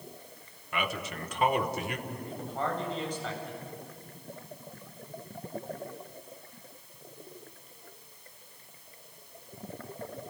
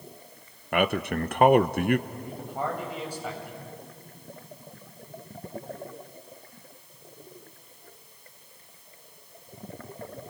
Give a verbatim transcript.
Atherton collared the youth. Hardly be expected.